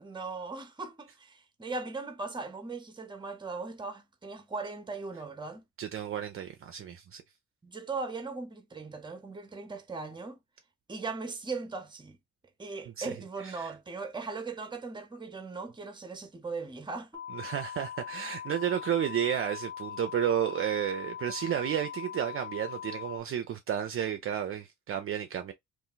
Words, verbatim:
No. No, y a mí no me pasa. Vos me dijiste el tema de tu edad, vos estabas, tenías cuarenta y uno, ¿verdad? Yo tengo cuarenta y uno, así mismo, sí. Yo todavía no cumplí treinta, tengo que cumplir treinta este año y ya me siento así. Y es Sí. tipo, no, tengo- es algo que tengo que atender porque yo no quiero ser ese tipo de vieja. No, yo no creo que llegue a ese punto, pero, eh, pero sí la vida, viste que te va cambiando, tiene como circunstancias que cada vez cambian y cambian.